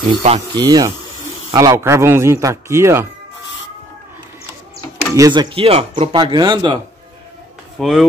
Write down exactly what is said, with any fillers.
Limpar aqui, ó. Olha lá, o carvãozinho tá aqui, ó. E esse aqui, ó, propaganda, ó, foi